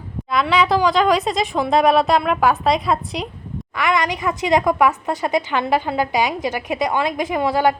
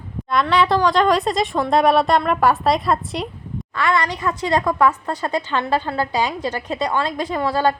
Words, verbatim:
রান্না এত মজা হয়েছে যে সন্ধ্যাবেলাতে আমরা পাস্তাই খাচ্ছি। আর আমি খাচ্ছি দেখো পাস্তার সাথে ঠান্ডা ঠান্ডা ট্যাং, যেটা খেতে অনেক বেশি মজা লাগছে।